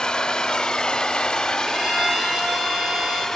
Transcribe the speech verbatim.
(no speech)